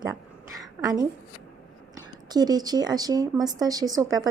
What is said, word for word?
घेतला आणि खिरीची अशी मस्त अशी सोप्या